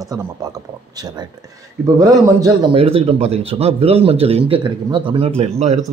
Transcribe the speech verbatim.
தான் நம்ம பார்க்க போகிறோம். சரி ரைட்டு. இப்போ விரல் மஞ்சள் நம்ம எடுத்துக்கிட்டோம் பார்த்தீங்கன்னு சொன்னால், விரல் மஞ்சள் எங்கே கிடைக்கும்னா தமிழ்நாட்டில் எல்லா இடத்துல